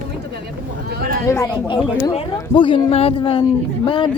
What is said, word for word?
Evet, bugün, bugün merdiven merdiven